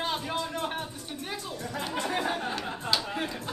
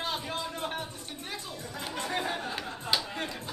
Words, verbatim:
Y'all know how to skedaddle.